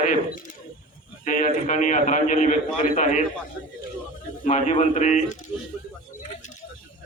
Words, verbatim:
ते या ठिकाणी आदरांजली व्यक्त करीत आहेत। माजी मंत्री